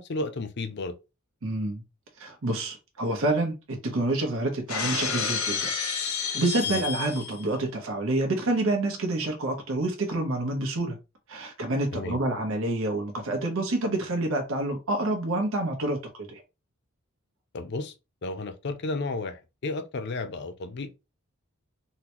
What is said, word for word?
نفس الوقت مفيد برضه. إمم. بُص، هو فعلًا التكنولوجيا غيّرت التعليم بشكل كبير جدًا، وبالذات بقى إمم. الألعاب والتطبيقات التفاعلية بتخلّي بقى الناس كده يشاركوا أكتر ويفتكروا المعلومات بسهولة. كمان تمام. التجربة العملية والمكافآت البسيطة بتخلّي بقى التعلم أقرب وأمتع مع الطرق التقليدية. طب بُص، لو هنختار كده نوع واحد، إيه أكتر لعبة أو تطبيق